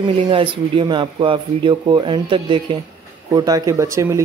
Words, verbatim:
मिलेगा इस वीडियो में आपको, आप वीडियो को एंड तक देखें। कोटा के बच्चे मिलेंगे।